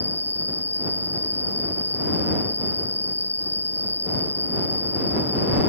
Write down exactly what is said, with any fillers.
(no speech)